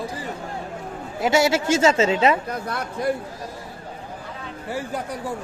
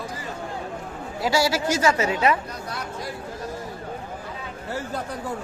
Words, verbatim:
এটা এটা কি জাতের? এটা জাত সেই সেই জাতের গরু।